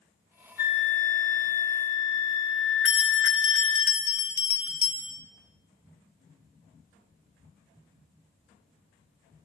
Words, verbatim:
(no speech)